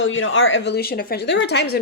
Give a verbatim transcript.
you know, our evolution of friendship. There were times when